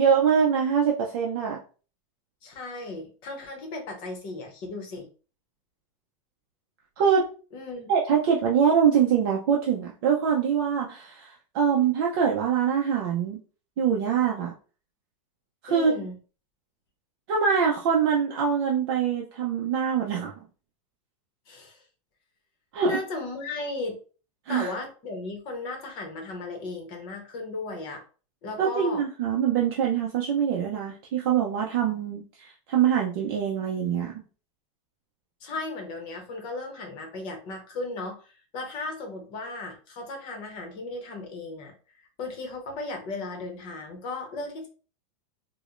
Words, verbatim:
เยอะมากนะห้าสิบเปอร์เซ็นต์อ่ะใช่ทั้งๆที่เป็นปัจจัยสี่อะคิดดูสิคืออืมเศรษฐกิจวันนี้ลงจริงๆนะพูดถึงอะด้วยความที่ว่าเอ่อถ้าเกิดว่าร้านอาหารอยู่ยากอะคือ อืมทำไมอะคนมันเอาเงินไปทำหน้าหมดแล้ว น่าจะไม่แต่ว่าเดี๋ยวนี้คนน่าจะหันมาทำอะไรเองกันมากขึ้นด้วยอะแล้วก็ก็จริงนะคะมันเป็น trend ทาง social media ด้วยนะที่เขาบอกว่าทำทำอาหารกินเองอะไรอย่างเงี้ยใช่เหมือนเดี๋ยวเนี้ยคนก็เริ่มหันมาประหยัดมากขึ้นเนาะแล้วถ้าสมมุติว่าเขาจะทานอาหารที่ไม่ได้ทำเองอะบางทีเขาก็ประหยัดเวลาเดินทางก็เลือกที่